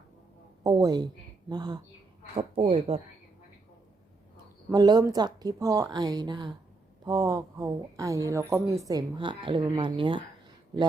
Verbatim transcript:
ป่วยนะคะก็ป่วยแบบมันเริ่มจากที่พ่อไอนะคะพ่อเขาไอแล้วก็มีเสมหะอะไรประมาณนี้แล้ว